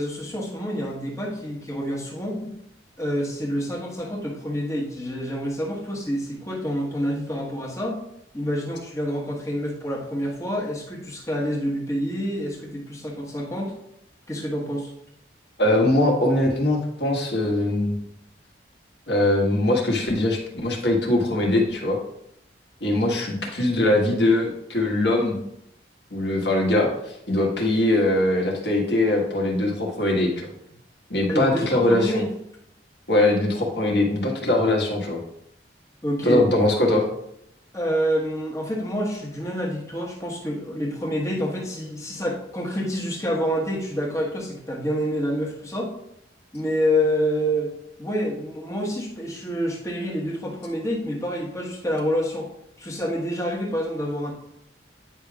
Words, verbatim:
réseaux sociaux, en ce moment, il y a un débat qui, qui revient souvent. Euh, c'est le cinquante cinquante, le premier date. J'aimerais savoir, toi, c'est quoi ton, ton avis par rapport à ça? Imaginons que tu viens de rencontrer une meuf pour la première fois. Est-ce que tu serais à l'aise de lui payer? Est-ce que tu es plus cinquante cinquante? Qu'est-ce que tu en penses? Euh, moi, honnêtement, je pense. Euh, euh, moi, ce que je fais déjà, je- moi, je paye tout au premier date, tu vois. Et moi, je suis plus de l'avis de que l'homme, ou le, enfin, le gars, il doit payer euh, la totalité euh, pour les deux, trois premiers dates, tu vois. Mais Les pas deux, toute la trois relation. premiers? Ouais, les deux, trois premiers dates, mais pas toute la relation, tu vois. Ok. Toi, t'en t'en penses quoi, toi? Euh, en fait, moi, je suis du même avis que toi. Je pense que les premiers dates, en fait, si, si ça concrétise jusqu'à avoir un date, je suis d'accord avec toi, c'est que tu as bien aimé la meuf, tout ça. Mais euh, ouais, moi aussi, je, paie- je, je payerais les deux trois premiers dates, mais pareil, pas jusqu'à la relation. Parce que ça m'est déjà arrivé, par exemple, d'avoir un